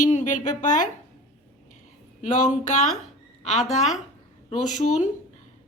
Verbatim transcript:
তিন bell paper, লঙ্কা, আদা, রসুন,